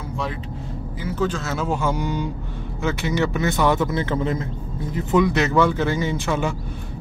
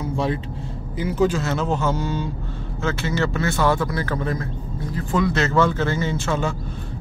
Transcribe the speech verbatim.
White, इनको जो है ना वो हम रखेंगे अपने साथ अपने कमरे में, इनकी फुल देखभाल करेंगे इंशाल्लाह।